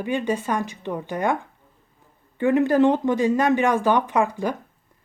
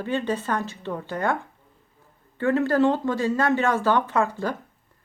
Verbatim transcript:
bir desen çıktı ortaya. Görünümü de nohut modelinden biraz daha farklı.